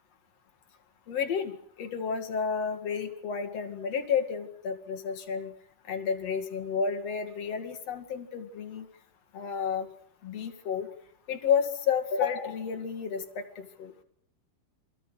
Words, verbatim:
We did. It was uh, very quiet and meditative. The procession and the grace involved were really something to be uh, be for. It was uh, felt really respectful.